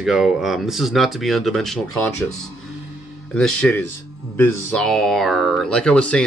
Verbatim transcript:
ago. Um, this is not to be undimensional conscious. And this shit is bizarre. Like I was saying,